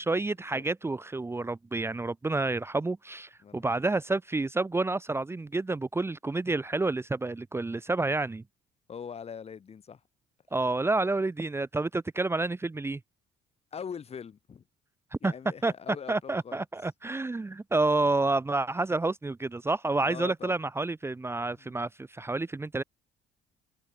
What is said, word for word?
شويه حاجات وخ... ورب يعني وربنا يرحمه. ربنا وبعدها يرحمه. ساب في ساب جوانا اثر عظيم جدا بكل الكوميديا الحلوه اللي سابها اللي اللي سابها يعني. هو علاء ولي الدين، صح. اه لا، علاء ولي الدين. طب انت بتتكلم على انهي فيلم ليه؟ اول فيلم يعني، اول افلام خالص. اه مع حسن حسني وكده صح. هو عايز اقول اه لك طلع طبعا. مع حوالي في مع في مع في في حوالي فيلمين ثلاثه.